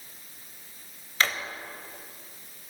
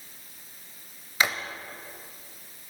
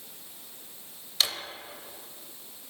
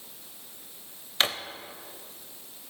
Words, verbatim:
(no speech)